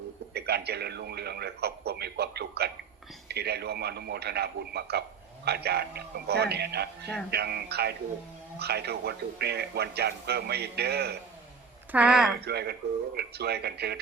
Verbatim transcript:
ในการเจริญรุ่งเรืองเลยครอบครัวมีความสุขกันที่ได้ร่วมอนุโมทนาบุญมากับอาจารย์หลวงพ่อเนี่ยนะยังใครถูกใครถูกวันศุกร์นี่วันจันทร์เพิ่มมาอีกเด้อค่ะช่วยกันซื้อช่วยกันซื้อ